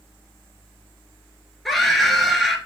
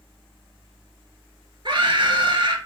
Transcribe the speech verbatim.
(no speech)